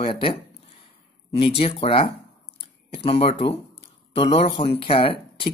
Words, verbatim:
ইয়াতে নিজে কৰা এক নম্বৰটো তলৰ সংখ্যাৰ ঠিক